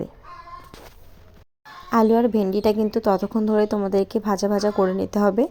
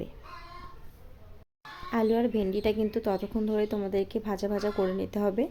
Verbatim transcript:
আলু আর ভেন্ডিটা কিন্তু ততক্ষণ ধরে তোমাদেরকে ভাজা ভাজা করে নিতে হবে।